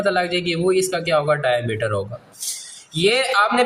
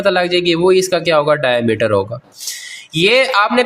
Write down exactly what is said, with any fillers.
पता लग जाएगी वो इसका क्या होगा, डायमीटर होगा। ये आपने